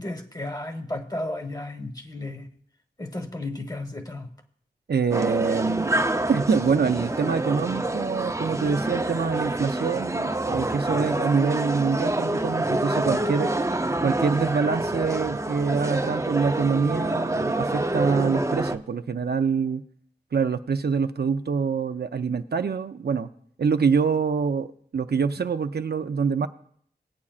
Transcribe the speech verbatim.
que ha impactado allá en Chile estas políticas de Trump? Eh, bueno, el tema económico, como te decía, el tema de la inflación, porque eso es a nivel mundial, entonces cualquier, cualquier desbalance que haga en la economía afecta a los precios. Por lo general, claro, los precios de los productos alimentarios, bueno, es lo que yo, lo que yo observo porque es lo, donde más